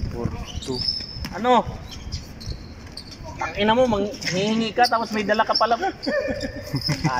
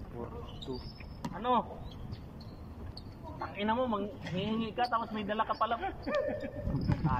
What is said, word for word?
four two. Ano? Ina mo, manghihingi ka tapos may dala ka pala.